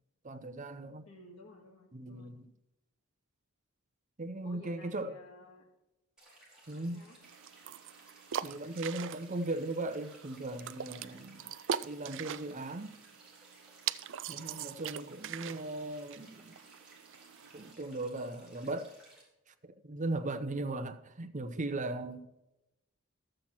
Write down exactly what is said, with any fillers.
toàn thời gian đúng không? Ừ, đúng rồi, đúng rồi, Ừ. đúng rồi. Thế cái Ủa, cái, cái chỗ uh... ừ. thì vẫn thế, nó vẫn công việc như vậy bình thường là đi làm trên dự án. Nói chung cũng cũng tương đối là là bận, rất là bận, nhưng mà nhiều khi là